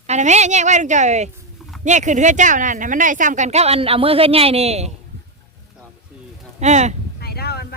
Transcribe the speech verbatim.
อันนั้นแม่แยกไว้ลุงจอยแยกคือเทือเจ้านั่นมันได้ซ้ำกันกับอันเอามือเฮือนใหญ่นี่เออ